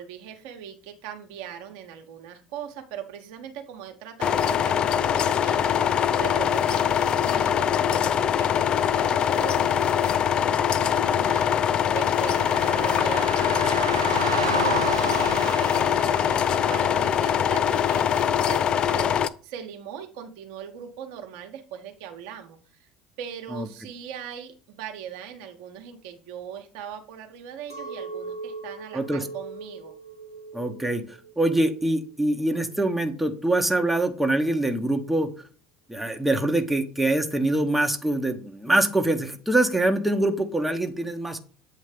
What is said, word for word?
volví jefe, vi que cambiaron en algunas cosas, pero precisamente como he tratado se limó y continuó el grupo normal después de que hablamos. Pero Ok. sí hay variedad en algunos en que yo estaba por arriba de ellos y algunos que están a la par Otros conmigo. okey. Oye, y y y en este momento, ¿tú has hablado con alguien del grupo, ah, de mejor de que que hayas tenido más con de más confianza? Tú sabes que generalmente en un grupo con alguien tienes más